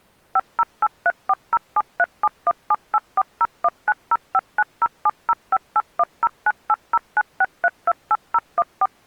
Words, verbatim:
(no speech)